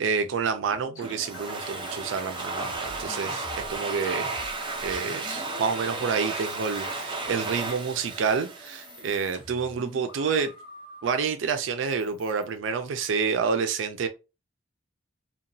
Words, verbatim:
eh, con la mano, porque siempre me gustó mucho usar la mano. Entonces es como que eh, más o menos por ahí tengo el, el ritmo musical. Eh, tuve un grupo, tuve varias iteraciones de grupo, ¿verdad? Primero empecé adolescente